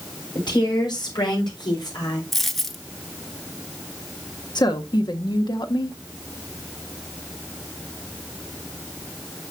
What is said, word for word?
The tears sprang to Keith's eyes. So, even you doubt me?